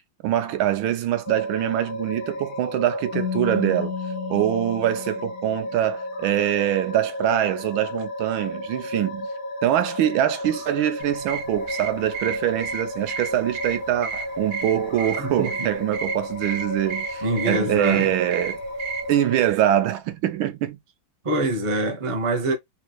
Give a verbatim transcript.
Uma, arqui- às vezes uma cidade para mim é mais bonita por conta da arquitetura dela, ou vai ser por conta é, das praias ou das montanhas, enfim. Então acho que acho que isso pode diferenciar um pouco, sabe, das preferências assim. Acho que essa lista aí tá um pouco, é, como é que eu posso dizer, dizer, Enviesado. é, é, enviesada. Pois é, não, mas é.